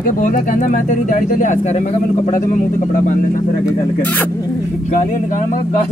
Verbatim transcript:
के बोलदा कहंदा मैं तेरी दैडी ते लिहाज कर रहा मैं कहा मैनू कपड़ा दे मैं मुंह ते कपड़ा पहन लेना फिर अगे गल कर गालियां निकाल मैं